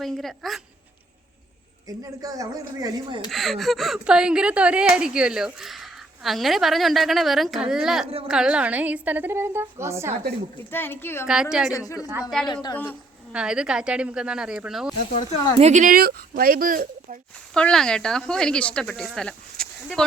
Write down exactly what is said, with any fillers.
ഭയങ്കര തൊരയായിരിക്കുമല്ലോ. അങ്ങനെ പറഞ്ഞുണ്ടാക്കണ വെറും കള്ള കള്ളാണ്. ഈ സ്ഥലത്തിന്റെ പേരെന്താ? കാറ്റാടി ആ ഇത് കാറ്റാടി മുക്ക് എന്നാണ് അറിയപ്പെടുന്നത്. നിങ്ങൾക്കിനൊരു വൈബ് കൊള്ളാം കേട്ടോ. എനിക്ക് ഇഷ്ടപ്പെട്ടു ഈ സ്ഥലം.